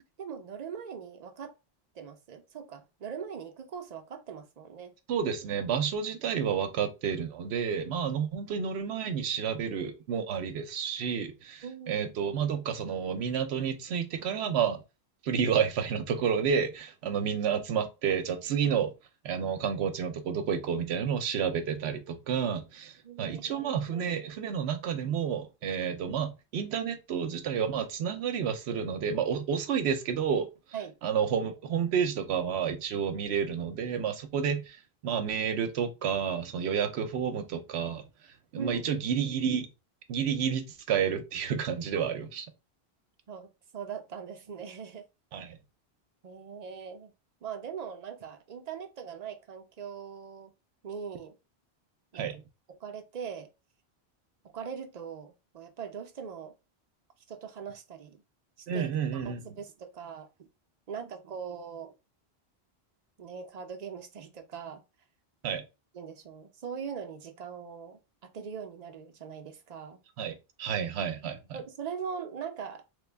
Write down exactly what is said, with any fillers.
でも乗る前に分かってます？そうか。乗る前に行くコース分かってますもんね。そうですね。場所自体は分かっているので、まあ、あの、本当に乗る前に調べるもありですし、うん。えっと、まあ、どっかその港に着いてから、まあ、フリー Wi-Fi のところで、あの、みんな集まって、じゃあ次の、あの、観光地のとこどこ行こうみたいなのを調べてたりとか、まあ、一応まあ、船、船の中でも、えっと、まあ、インターネット自体はまあ、つながりはするので、まあ、お遅いですけど、はい。あの、ホーム、ホームページとかは一応見れるので、まあ、そこで、まあ、メールとか、その予約フォームとか、まあ、うん。一応ギリギリ、ギリギリ使えるっていう感じではありましそう、そうだったんですね。た。はい。へえ。まあでもなんかインターネットがない環境になんかはい。置かれて、置かれると、やっぱりどうしても人と話したりしうんうて時間をんうん潰すとか、なんかこう、ね、カードゲームしたりとか、うん。はい。言うんでしょう。そういうのに時間を当てるようになるじゃないですか。はい。はいはいはいはい。そそれもなんか